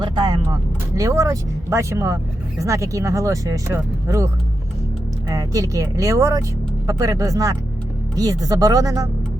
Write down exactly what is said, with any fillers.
Повертаємо ліворуч, бачимо знак, який наголошує, що рух е, тільки ліворуч, попереду знак «В'їзд заборонено».